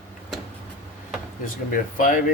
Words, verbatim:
This is going to be a five